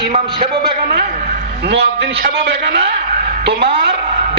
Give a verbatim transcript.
ইমাম সাহেবও বেগানা, মুয়াজ্জিন সাহেবও বেগানা, তোমার